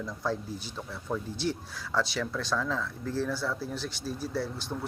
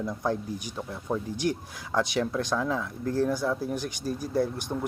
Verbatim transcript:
ng five digit o kaya four digit. At syempre sana ibigay na sa atin yung six digit dahil gustong